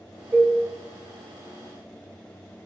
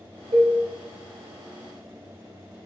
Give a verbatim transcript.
(no speech)